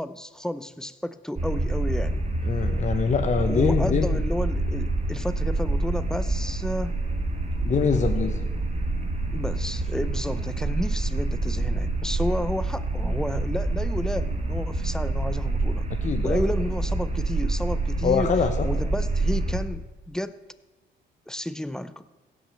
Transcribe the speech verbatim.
خالص خالص ريسبكته قوي قوي يعني. مم، يعني لا دي دي ومقدر اللي هو ال- الفتره كانت في البطوله بس دي ميزه بليزر. بس إيه بالظبط كان نفسي بجد اعتزل هناك، بس هو هو حقه، هو لا لا يلام ان هو في سعي ان هو عايز ياخد بطوله، اكيد ولا يلام ان هو صبر كتير صبر هو كتير. خدها صح. وذا بيست هي كان جت سي جي مالكم